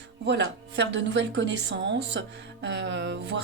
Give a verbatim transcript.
Voilà, faire de nouvelles connaissances, euh, voir